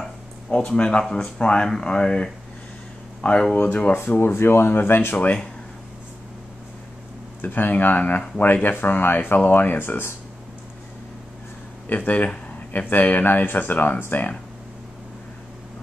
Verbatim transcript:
Ultimate Optimus Prime. I I will do a full review on him eventually, depending on what I get from my fellow audiences. If they if they are not interested, I'll understand.